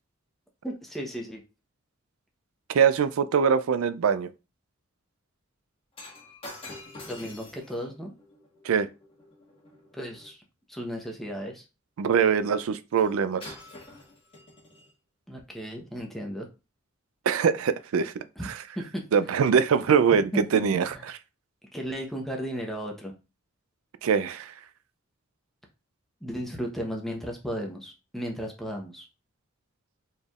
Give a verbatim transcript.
Sí, sí, sí. ¿Qué hace un fotógrafo en el baño? Lo mismo que todos, ¿no? ¿Qué? Pues sus necesidades. Revela sus problemas. Ok, entiendo. Sí, sí. La pendeja, pero bueno, ¿qué tenía? ¿Qué le dijo un jardinero a otro? ¿Qué? Disfrutemos mientras podemos, mientras podamos.